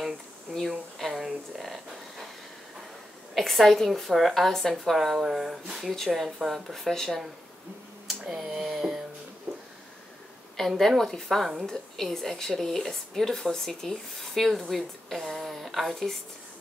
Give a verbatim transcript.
and new and uh, exciting for us and for our future and for our profession. Um, and then what we found is actually a beautiful city filled with uh, artists